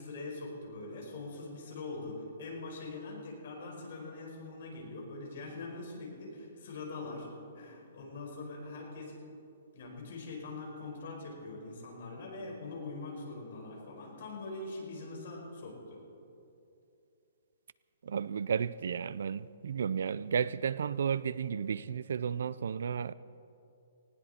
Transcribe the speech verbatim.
sıraya soktu böyle. Sonsuz bir sıra oldu. En başa gelen tekrardan sıranın en sonuna geliyor. Böyle cehennemde sürekli sıradalar. Ondan sonra herkes, yani bütün şeytanlar kontrat yapıyor insanlarla ve ona uymak zorundalar falan. Tam böyle işi business'a soktu. Abi garipti ya, ben bilmiyorum ya. Gerçekten tam olarak dediğin gibi beşinci sezondan sonra